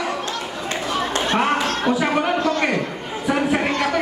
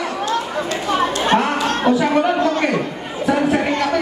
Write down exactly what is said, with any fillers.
Ha? O siya mo lang, okay. Saan sa rin ka to?